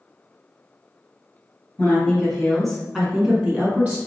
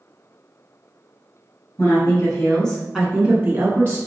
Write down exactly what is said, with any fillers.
When I think of hills, I think of the upward